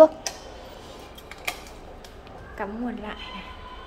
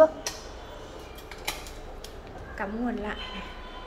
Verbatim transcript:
cắm nguồn lại.